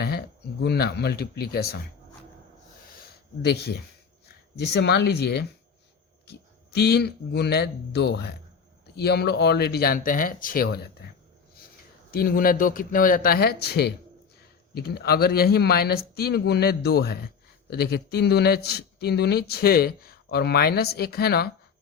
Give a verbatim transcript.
है गुना, मल्टीप्लिकेशन। देखिए जैसे मान लीजिए कि तीन गुने दो है, तो ये हम लोग ऑलरेडी जानते हैं छः हो जाता है। तीन गुने दो कितने हो जाता है? छः। लेकिन अगर यही माइनस तीन गुने दो है तो देखिए तीन दूने तीन दूनी छः और माइनस एक है ना,